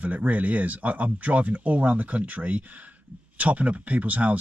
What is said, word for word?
It really is. I, I'm driving all around the country, topping up at people's houses.